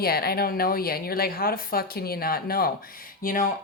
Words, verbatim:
yet. I don't know yet. And you're like, how the fuck can you not know? You know,